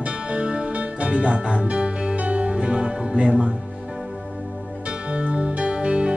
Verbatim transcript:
kabigatan, may mga problema.